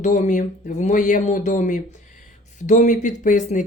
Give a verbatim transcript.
домі, в моєму домі, в домі підписників.